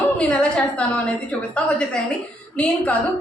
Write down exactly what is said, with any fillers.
నేను ఎలా చేస్తాను అనేది చూపిస్తాను. వచ్చేసేయండి. నేను కాదు